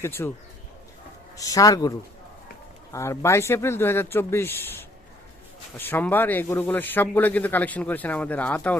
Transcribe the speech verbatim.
কিছু ষাঁড় গরু। আর বাইশ এপ্রিল দুই হাজার চব্বিশ সোমবার এই গরুগুলো সবগুলো কিন্তু কালেকশন করেছেন আমাদের আতাউর